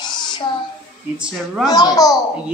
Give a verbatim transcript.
It's a rubber.